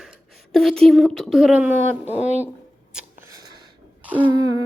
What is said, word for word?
Давайте йому тут гранату.